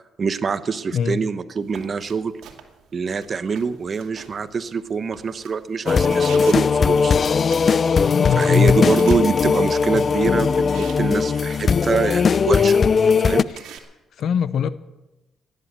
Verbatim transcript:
ومش معاها تصرف مم. تاني ومطلوب منها شغل انها تعمله وهي مش معاها تصرف وهم في نفس الوقت مش عايزين يصرفوا لهم فلوس. فهي دي برضو دي بتبقى مشكلة كبيرة بتحط الناس في حتة يعني وحشة. فاهم؟ فاهمك والله.